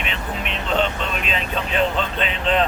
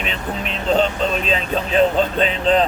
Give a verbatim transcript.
국민과 헌법을 위한 경제와 범죄인가